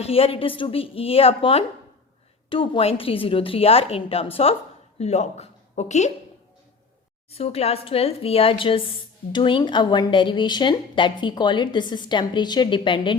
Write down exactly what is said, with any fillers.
here it is to be E A upon two point three zero three R in terms of log. Okay. So class twelve, we are just doing a one derivation that we call it, this is temperature dependent